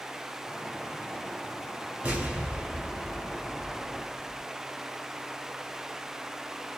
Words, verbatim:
(no speech)